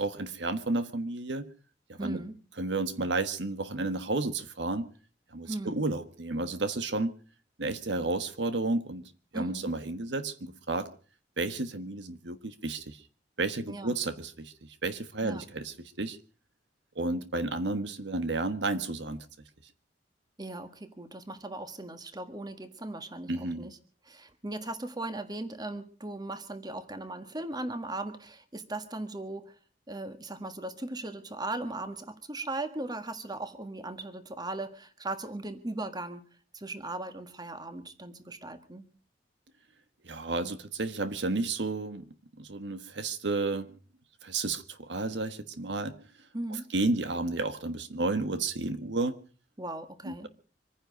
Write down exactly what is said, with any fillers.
auch entfernt von der Familie. Ja, wann Mhm. können wir uns mal leisten, 'n Wochenende nach Hause zu fahren? Ja, muss ich mir Mhm. Urlaub nehmen. Also, das ist schon 'ne echte Herausforderung und wir haben uns da Mhm. mal hingesetzt und gefragt: „Welche Termine sind wirklich wichtig? Welcher Ja. Geburtstag ist wichtig? Welche Ja. Feierlichkeit ist wichtig?“ Und bei den anderen müssen wir dann lernen, nein zu sagen tatsächlich. Ja, okay, gut. Das macht aber auch Sinn. Also, ich glaube, ohne geht's dann wahrscheinlich auch Mhm. nicht. Und jetzt hast du vorhin erwähnt, ähm, du machst dann dir auch gerne mal 'n Film an am Abend. Ist das dann so, äh, ich sage mal so das typische Ritual, um abends abzuschalten oder hast du da auch irgendwie andere Rituale, grad so um den Übergang zwischen Arbeit und Feierabend dann zu gestalten? Ja, also tatsächlich habe ich da nicht so so 'ne feste festes Ritual, sage ich jetzt mal. Oft Mhm. gehen die Abende ja auch dann bis neun Uhr, zehn Uhr. Wow, Und da okay.